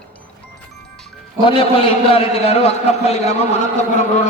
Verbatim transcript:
కొన్నేపల్లి ఇంద్రారెడ్డి గారు అక్కపల్లి గ్రామం అనంతపురం రోడ్